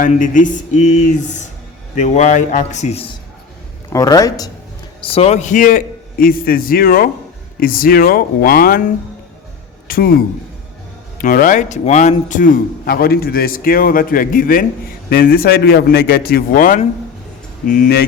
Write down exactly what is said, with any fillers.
and this is the y-axis. All right, so here is the zero, is zero, one, two. All right, one, two, according to the scale that we are given. Then this side we have negative one, negative